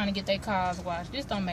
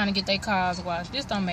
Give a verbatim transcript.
Trying to get their cars washed. This don't make